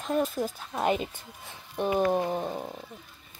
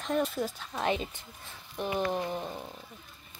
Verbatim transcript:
kind of feels tired. Uh,